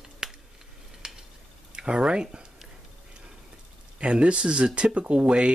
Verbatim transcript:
All right. And this is a typical way